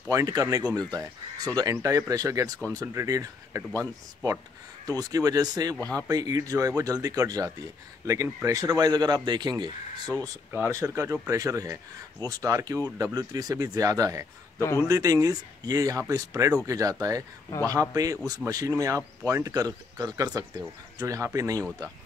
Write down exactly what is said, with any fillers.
Point करने को मिलता है। So the entire pressure gets concentrated eight one spot, तो उसकी वजह से वहाँ पे ईंट जो है वो जल्दी कट जाती है। लेकिन प्रेशर वाइज अगर आप देखेंगे सो कार्शर का जो प्रेशर है वो स्टार क्यू डब्ल्यू थ्री से भी ज़्यादा है। द ओनली थिंग इज़ ये यहाँ पे स्प्रेड होके जाता है, वहाँ पे उस मशीन में आप पॉइंट कर कर, कर सकते हो, जो यहाँ पे नहीं होता।